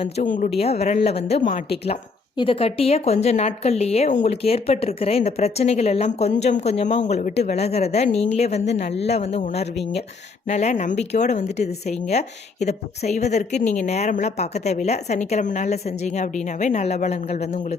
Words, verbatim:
வந்து உங்களுடைய விரலில் வந்து மாட்டிக்கலாம். இதை கட்டிய கொஞ்ச நாட்கள்லேயே உங்களுக்கு ஏற்பட்டிருக்கிற இந்த பிரச்சனைகள் எல்லாம் கொஞ்சம் கொஞ்சமாக உங்களை விட்டு விலகிறத நீங்களே வந்து நல்லா வந்து உணர்வீங்க. நல்லா நம்பிக்கையோடு வந்துட்டு இது செய்யுங்க. இதை செய்வதற்கு நீங்கள் நேரமெல்லாம் பார்க்க தேவையில்லை. சனிக்கிழமை நாளில் செஞ்சீங்க அப்படின்னாவே நல்ல பலன்கள் வந்து உங்களுக்கு